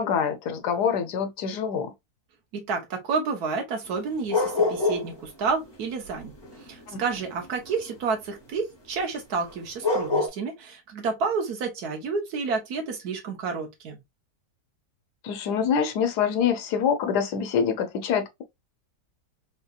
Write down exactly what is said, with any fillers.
Помогает, разговор идет тяжело. Итак, такое бывает, особенно если собеседник устал или занят. Скажи, а в каких ситуациях ты чаще сталкиваешься с трудностями, когда паузы затягиваются или ответы слишком короткие? Слушай, ну знаешь, мне сложнее всего, когда собеседник отвечает